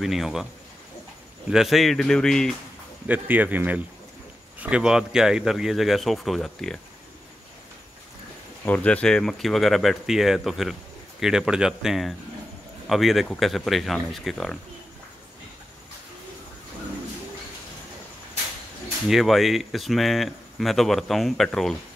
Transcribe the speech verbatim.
भी नहीं होगा। जैसे ही डिलीवरी देती है फीमेल, उसके बाद क्या है, इधर ये जगह सॉफ्ट हो जाती है और जैसे मक्खी वगैरह बैठती है तो फिर कीड़े पड़ जाते हैं। अब ये देखो कैसे परेशान है इसके कारण। ये भाई इसमें मैं तो भरता हूँ पेट्रोल,